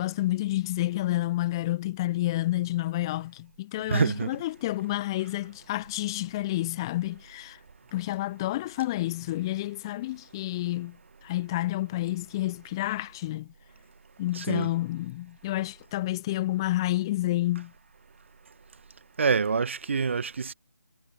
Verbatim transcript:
gosta muito de dizer que ela era uma garota italiana de Nova York. Então eu acho que ela deve ter alguma raiz art- artística ali, sabe? Porque ela adora falar isso. E a gente sabe que a Itália é um país que respira arte, né? Sim. Então, eu acho que talvez tenha alguma raiz aí. É, eu acho que eu acho que